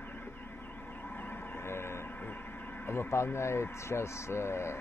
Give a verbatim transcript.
выполняет сейчас